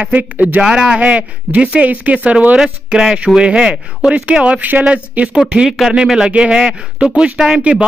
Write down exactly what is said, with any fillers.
Traffic जा रहा है जिससे इसके सर्वर्स क्रैश हुए हैं और इसके ऑफिशियल्स इसको ठीक करने में लगे हैं। तो कुछ टाइम के बाद